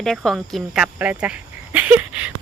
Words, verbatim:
ได้ของกินกลับแล้วจ้ะ